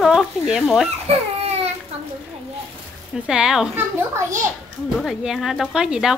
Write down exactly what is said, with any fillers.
Ô, cái gì muội? Không đủ thời gian. Làm sao? Không đủ thời gian. Không đủ thời gian hả? Đâu có gì đâu,